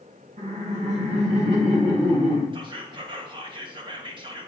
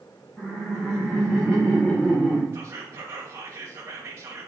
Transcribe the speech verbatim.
Das wird, uh, apologies, I mean to tell you